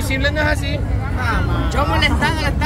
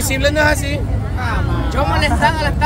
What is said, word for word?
Simple no es así. Yo molestando al